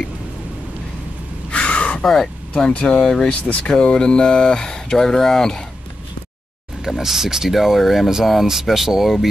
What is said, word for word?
Alright, time to erase this code and uh, drive it around. Got my sixty dollar Amazon special O B